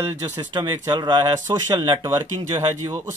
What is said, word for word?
जो सिस्टम एक चल रहा है सोशल नेटवर्किंग जो है जी वो